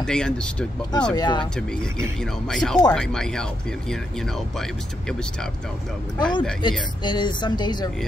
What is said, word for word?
They understood what was oh, important yeah. to me. You, you know, my Support. health, my, my health. You, you know, but it was it was tough though. though with that, oh, that year. It is. Some days are. Yeah.